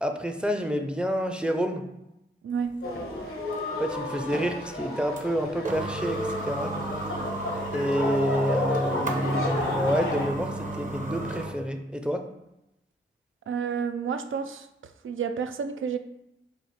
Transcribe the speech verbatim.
Après ça, j'aimais bien Jérôme. Ouais. En fait, il me faisait rire parce qu'il était un peu, un peu perché, et cetera. Et euh, ouais, de mémoire, c'était mes deux préférés. Et toi? Euh, moi, je pense il y a personne que j'ai.